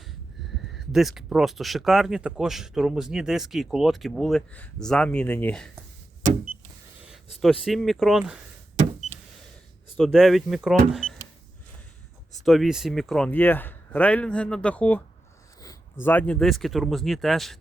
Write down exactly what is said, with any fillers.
Диски просто шикарні, також тормозні диски і колодки були замінені. сто сім мікрон, сто дев'ять мікрон, сто вісім мікрон. Є рейлінги на даху. Задні диски тормозні теж